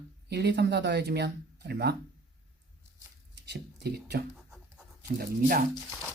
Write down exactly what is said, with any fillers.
일, 이, 삼, 사 더해지면 얼마? 십 되겠죠? 정답입니다.